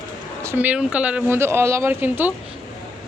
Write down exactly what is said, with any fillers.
maroon কালারের মধ্যে all over কিন্তু